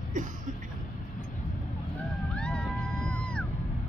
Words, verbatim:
(no speech)